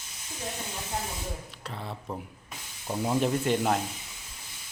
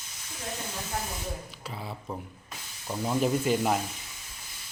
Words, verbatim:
ครับผมของน้องจะพิเศษหน่อย